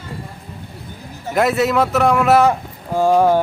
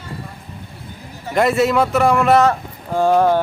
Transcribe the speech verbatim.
guys এইমাত্র আমরা